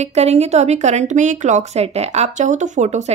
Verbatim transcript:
check करेंगे तो अभी करंट में ये क्लॉक सेट है, आप चाहो तो फोटो सेट